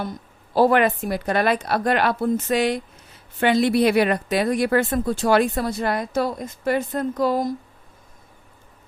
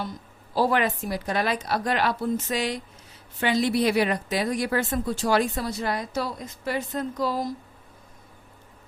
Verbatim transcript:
Over estimate करा। Like अगर आप उनसे फ्रेंडली बिहेवियर रखते हैं तो ये पर्सन कुछ और ही समझ रहा है, तो इस पर्सन को